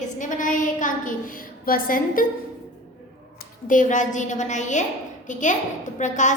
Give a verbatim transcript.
किसने बनाई है एकांकी? वसंत देवराज जी ने बनाई है। ठीक है, तो प्रकाश